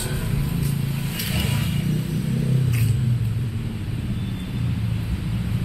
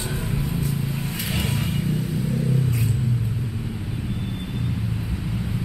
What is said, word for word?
(no speech)